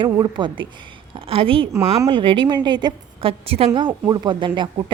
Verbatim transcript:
ఊడిపోద్ది. అది మామూలు రెడీమేడ్ అయితే ఖచ్చితంగా ఊడిపోద్దండి. ఆ కుట్ట